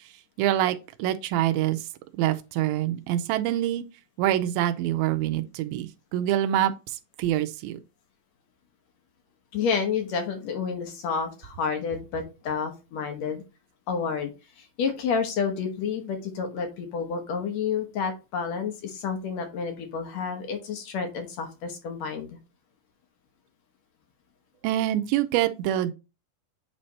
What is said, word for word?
You're like, let's try this left turn, and suddenly we're exactly where we need to be. Google Maps fears you. Yeah, and you definitely win the soft-hearted but tough-minded award. You care so deeply, but you don't let people walk over you. That balance is something not many people have. It's a strength and softness combined. And you get the